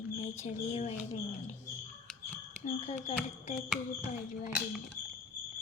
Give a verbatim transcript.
പിന്നെ ചെറിയ വയറിങ്ങുണ്ട്. നമുക്ക് അടുത്തൊരു പരിപാടി ഉണ്ട്.